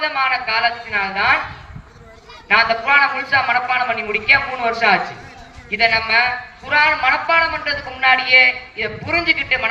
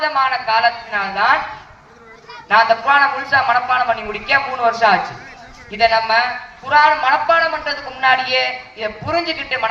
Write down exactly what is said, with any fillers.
காலத்தினால்தான் நான் அந்த புராணம் முழுசா மனப்பாடம் பண்ணி முடிக்க மூணு வருஷம் ஆச்சு. இதை நம்ம புராணம் மனப்பாடம் பண்றதுக்கு முன்னாடியே இதை புரிஞ்சுக்கிட்டு